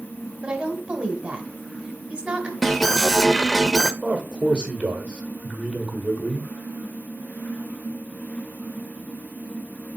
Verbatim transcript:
But I don't believe that. He's not a... Oh, of course he does, agreed Uncle Wiggily.